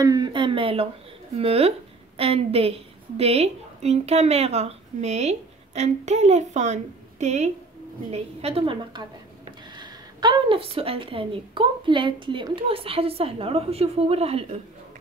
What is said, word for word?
Un, un melon. Me, un dé. Dé, une caméra. مي, un téléphone. تي, لي. هادوما المقاطع. قرأوا نفس السؤال تاني. كومبليتلي. انتوا حاجة سهلة. روحوا شوفوا وين راه الأو.